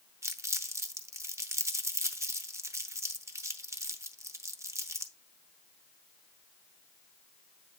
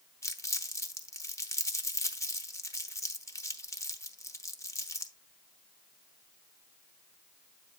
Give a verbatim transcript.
(no speech)